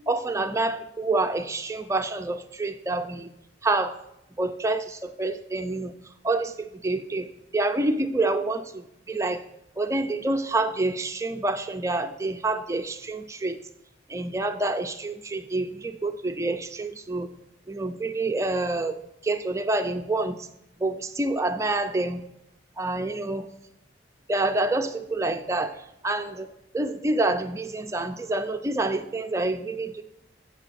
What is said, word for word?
often admire people who are extreme versions of traits that we have, but try to suppress them. You know, all these people, they they, they are really people that want to be like, but then they just have the extreme version. They are they have the extreme traits, and they have that extreme trait. They really go to the extreme to, you know, really uh get whatever they want, but we still admire them. Uh, you know, there are, there are just people like that, and this, these are the reasons, and these are no these are the things I really do